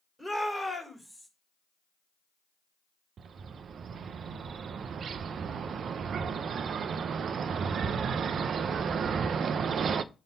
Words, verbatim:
Loose!